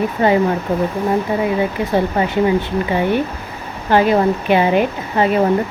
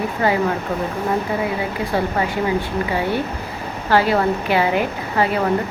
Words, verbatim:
Fry ಮಾಡ್ಕೋಬೇಕು. ನಂತರ ಇದಕ್ಕೆ ಸ್ವಲ್ಪ ಹಸಿಮೆಣಸಿನ್ಕಾಯಿ, ಹಾಗೆ ಒಂದು ಕ್ಯಾರೆಟ್, ಹಾಗೆ ಒಂದು